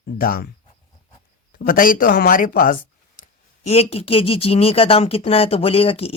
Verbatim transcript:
दाम। तो बताइए तो हमारे पास एक केजी चीनी का दाम कितना है, तो बोलिएगा कि